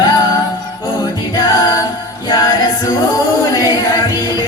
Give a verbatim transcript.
ഓതിടാം യാ റസൂലേ ഹബീബ്